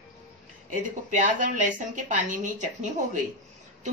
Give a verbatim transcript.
ये देखो प्याज और लहसुन के पानी में चटनी हो गई।